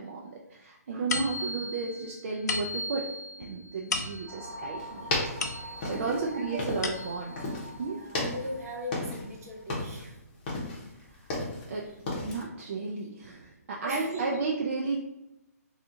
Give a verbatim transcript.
mom that I don't know how to do this, just tell me what to put, and then she will just guide me. So it also creates a lot of bond. Yeah, do you have any signature dish? Uh, Not really. I I I bake really